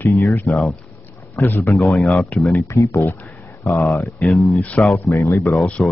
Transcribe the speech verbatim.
fifteen years now, this has been going out to many people uh, in the South mainly, but also